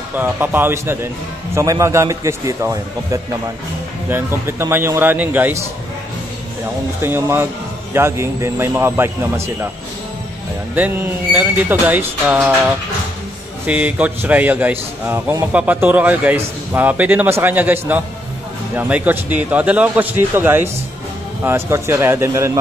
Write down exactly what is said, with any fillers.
papawis na din. So may mga gamit guys dito. Ayan, complete naman. Then complete naman yung running guys. Ayan, kung gusto nyo mag-jogging, then may mga bike naman sila. Ayan. Then meron dito guys, uh, si Coach Rhea guys. Uh, kung magpapaturo kayo guys, uh, pwede naman sa kanya guys, no? Ayan, may coach dito. Dalawang coach dito guys. Uh, si Coach Rhea, then meron